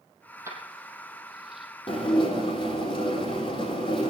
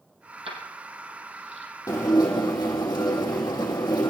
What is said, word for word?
(no speech)